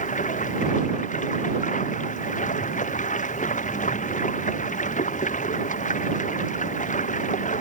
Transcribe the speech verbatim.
(no speech)